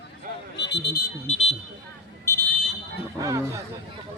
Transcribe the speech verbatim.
আচ্ছা